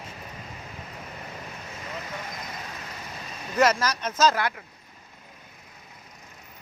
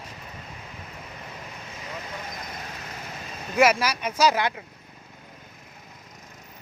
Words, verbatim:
ఇది సార్ రాటండి.